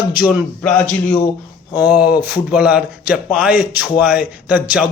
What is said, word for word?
একজন ব্রাজিলীয় ফুটবলার যার পায়ের ছোঁয়ায় তার জাদু